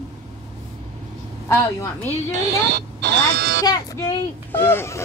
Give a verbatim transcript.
Oh, you want me to do it again? I like to cut, Jake.